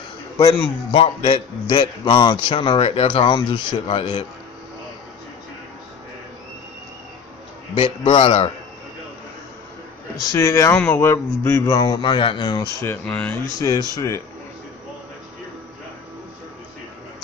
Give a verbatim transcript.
button bump that that uh, channel right there, cause I don't do shit like that. Big brother. Shit, I don't know what be wrong with my goddamn shit, man. You said shit.